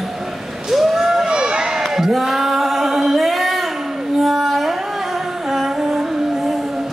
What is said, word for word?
Darling, I